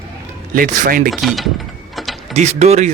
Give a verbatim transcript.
Let's find a key. This door is